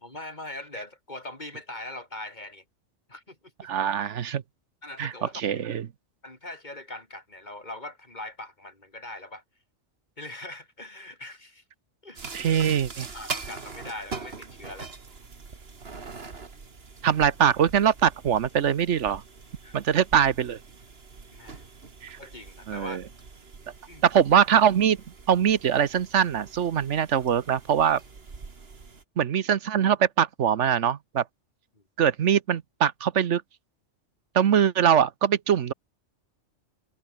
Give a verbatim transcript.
ผมไม่ไม่แล้วเดี๋ยวกลัวซอมบี้ไม่ตายแล้วเราตายแทนไงอ่าอันนั้นถ้าเกิดโอว่าเคมันแพร่เชื้อโดยการกัดเนี่ยเราเราก็ทำลายปากมันมันก็ได้แล้วป่ะที่เหลือที่ปากมันกัดเราไม่ได้แล้วไม่ติดเชื้อแล้วทำลายปากโอ้ยงั้นเราตัดหัวมันไปเลยไม่ดีหรอมันจะได้ตายไปเลยก็จริงนะแต่ว่าแต่ผมว่าถ้าเอามีดเอามีดหรืออะไรสั้นๆน่ะสู้มันไม่น่าจะเวิร์กนะเพราะว่าเหมือนมีดสั้นๆถ้าเราไปปักหัวมันอะเนาะแบบเกิดมีดมันปักเข้าไปลึกแล้วมือเราอ่ะก็ไปจุ่ม